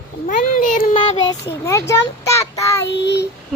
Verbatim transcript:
મંદિરમાં બેસીને જમતા હતા.